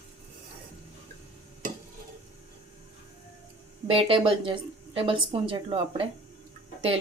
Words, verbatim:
બે table table spoon જેટલું આપણે તેલ